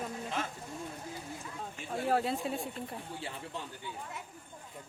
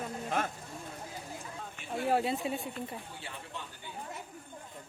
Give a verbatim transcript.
और ये ऑडियंस के लिए सीटिंग का है।